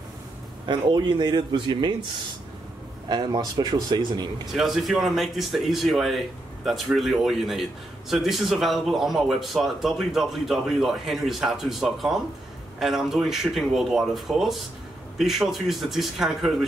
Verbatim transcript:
And all you needed was your mince and my special seasoning. So guys, if you want to make this the easy way, that's really all you need. So this is available on my website, w w w dot henrys how tos dot com, and I'm doing shipping worldwide, of course. Be sure to use the discount code, which